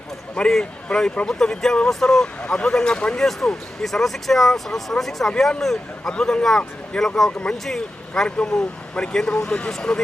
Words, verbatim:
మరి ప్రభుత్వ విద్యా వ్యవస్థలో అద్భుతంగా పనిచేస్తూ ఈ సర్వశిక్ష సర్వశిక్ష అభియాన్ అద్భుతంగా ఇలా ఒక మంచి కార్యక్రమం మరి కేంద్ర ప్రభుత్వం తీసుకున్నది.